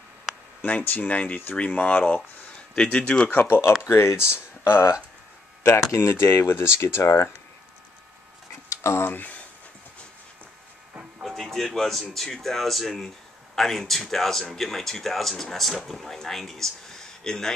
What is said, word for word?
nineteen ninety-three model. They did do a couple upgrades uh, back in the day with this guitar. Um, what they did was in two thousand, I mean two thousand, I'm getting my two thousands messed up with my nineties. In